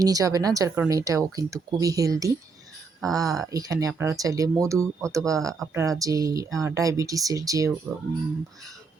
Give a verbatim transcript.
চিনি যাবে না, যার কারণে এটাও কিন্তু খুবই হেলদি। এখানে আপনারা চাইলে মধু অথবা আপনারা যে ডায়াবেটিসের যে